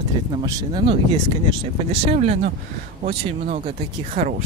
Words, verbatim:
Смотреть на машины. Ну, есть, конечно, и подешевле, но очень много таких хороших.